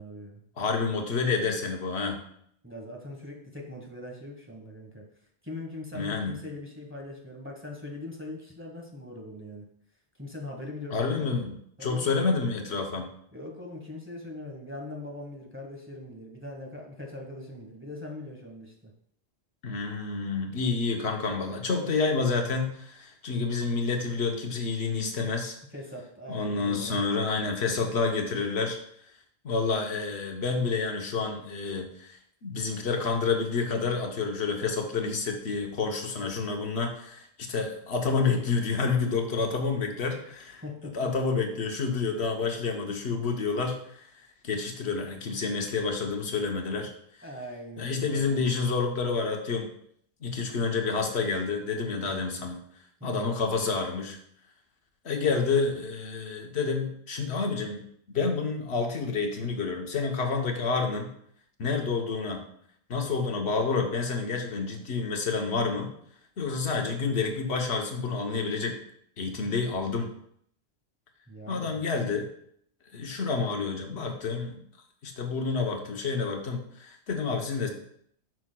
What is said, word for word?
Abi. Harbi motive de eder seni bu ha. Ya zaten sürekli tek motive eden şey yok şu anda kanka. Kimim kimsem yok. Yani. Kimseyle bir şey paylaşmıyorum. Bak sen söylediğim sayılı kişilerdensin bu arada bunu yani. Kimsenin haberi bile yok Harbi benim. mi? Çok Tabii. söylemedin mi etrafa? Yok oğlum kimseye söylemedim. Bir annem babam bilir, kardeşlerim bilir. Bir tane de birkaç arkadaşım bilir. Bir de sen biliyorsun şu anda işte. Hmm, iyi iyi kankam valla. Çok da yayma zaten. Çünkü bizim milleti biliyor kimse iyiliğini istemez. Fesat aynen Ondan öyle. sonra aynen fesatlığa getirirler. Valla e, ben bile yani şu an e, bizimkiler kandırabildiği kadar atıyorum şöyle fesatları hissettiği komşusuna şuna bununla işte atama bekliyor diyor. Halbuki doktor atama mı bekler? Atama bekliyor şu diyor daha başlayamadı şu bu diyorlar. Geçiştiriyorlar. Yani kimseye mesleğe başladığımı söylemediler. Ya Aynen işte bizim de işin zorlukları var. Atıyorum iki üç gün önce bir hasta geldi. Dedim ya daha demin sana. Hı Adamın hı. kafası ağrımış. E geldi e, dedim şimdi abicim ben bunun altı yıldır eğitimini görüyorum. Senin kafandaki ağrının nerede olduğuna, nasıl olduğuna bağlı olarak ben senin gerçekten ciddi bir meselen var mı? Yoksa sadece gündelik bir baş ağrısı bunu anlayabilecek eğitimde aldım. Adam Yani. geldi. e, Şuram ağrıyor hocam. Baktım. işte burnuna baktım, şeyine baktım. Dedim abi sizin de